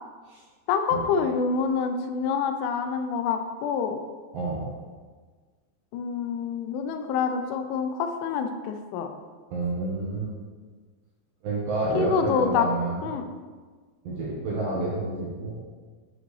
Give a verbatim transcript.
쌍꺼풀 유무는 중요하지 않은 것 같고, 어, 음, 눈은 그래도 조금 컸으면 좋겠어. 음, 그러니까 이렇게 피부도 나, 된다면 응, 이제 이쁘장하게 해주시고,